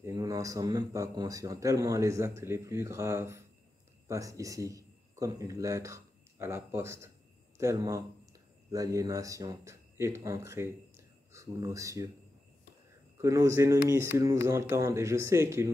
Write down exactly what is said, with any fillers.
Et nous n'en sommes même pas conscients, tellement les actes les plus graves passent ici comme une lettre à la poste, tellement l'aliénation est ancrée sous nos cieux. Que nos ennemis, s'ils nous entendent, et je sais qu'ils